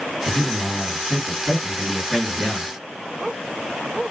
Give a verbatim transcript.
Wow, sempre effetto che gli appena diamo.